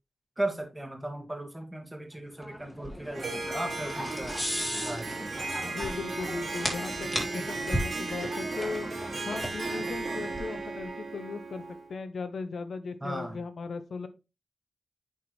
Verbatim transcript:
कर सकते हैं, मतलब हम पॉल्यूशन पे, हम सभी चीज़ों से भी कंट्रोल किया जा सकता है। आपका इसमें क्या राय है? जी, बिल्कुल, बिल्कुल। जहाँ तक इलेक्ट्रिक करने की बात है तो हाँ, रिन्यूएबल सोर्स ऑफ एनर्जी को यूज़ कर सकते हैं। ज़्यादा से ज़्यादा जैसे हो हाँ, गया हमारा सोलर